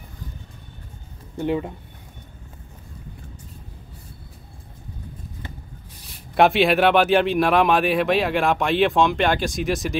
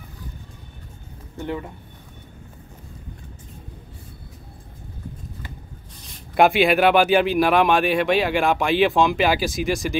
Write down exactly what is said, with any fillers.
काफ़ी हैदराबादिया भी नरम आदे है भाई। अगर आप आइए फॉर्म पे आके सीधे सीधे